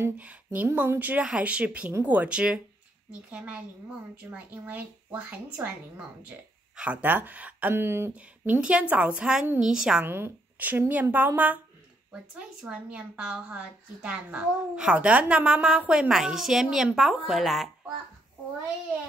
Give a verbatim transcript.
柠檬汁还是苹果汁？你可以买柠檬汁吗？因为我很喜欢柠檬汁。好的，嗯，明天早餐你想吃面包吗？我最喜欢面包和鸡蛋了。好的，那妈妈会买一些面包回来。我我也。